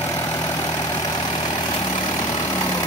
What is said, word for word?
(no speech)